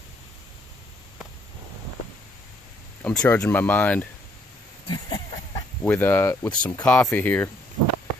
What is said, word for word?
I'm charging my mind with uh with some coffee here.